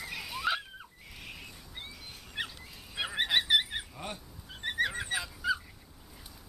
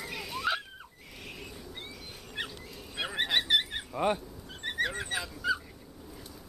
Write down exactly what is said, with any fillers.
Huh?